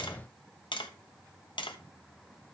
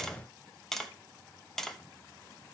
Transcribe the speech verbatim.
(no speech)